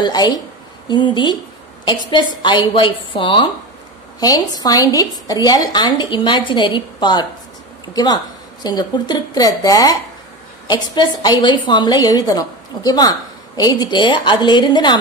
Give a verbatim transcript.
I in the x plus iy form. Hence find its real and imaginary parts. Okay va? So inga kuduthirukkrada x plus iy formula எழுதணும். Okay va? எழுதிட்டு அதுல இருந்து